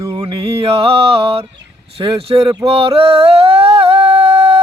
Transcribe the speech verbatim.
দুনিয়ার শেষের পরে